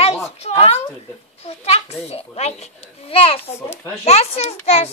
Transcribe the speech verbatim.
very strong protection, like this. This is the